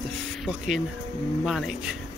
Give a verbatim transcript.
The fucking manic